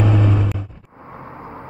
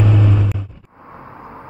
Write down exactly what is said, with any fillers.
(no speech)